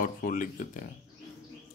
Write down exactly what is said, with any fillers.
और फोर लिख देते हैं।